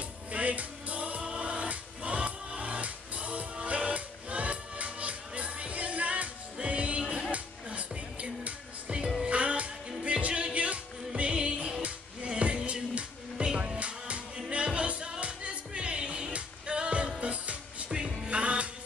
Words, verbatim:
Make more, more, more. Shawty speaking honestly, not speaking honestly. I can picture you and me, yeah, picture you and me. You never so discreet, never so discreet.